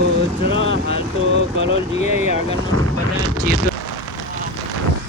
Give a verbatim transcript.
તો ચલો હાલ તો કલોલ જઈએ આગળનો બધા ચિત્ર